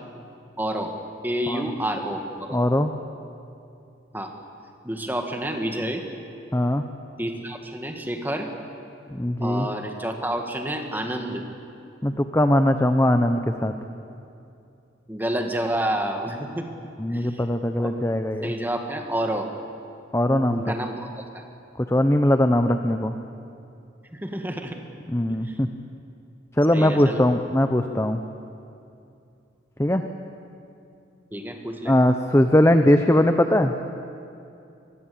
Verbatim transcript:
औरो, ए you R O, औरो। हाँ, दूसरा ऑप्शन है विजय। हाँ। तीसरा ऑप्शन है शेखर और चौथा ऑप्शन है आनंद। मैं तुक्का मारना चाहूंगा आनंद के साथ। गलत जवाब। मुझे पता था गलत जाएगा ये। सही जवाब है औरो। औरो नाम का नाम था, कुछ और नहीं मिला था नाम रखने को। चलो मैं पूछता हूँ मैं पूछता हूँ ठीक है ठीक है पूछ ले। स्विट्जरलैंड देश के बारे में पता है?